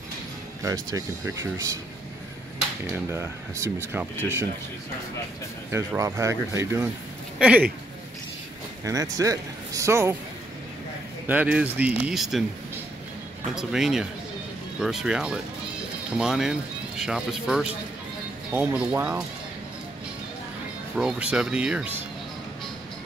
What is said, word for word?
Guys taking pictures, and uh, I assume it's competition. There's Rob Haggard. How you doing? Hey! And that's it. So, that is the Easton, Pennsylvania grocery outlet. Come on in, shop us first. Home of the wow for over seventy years.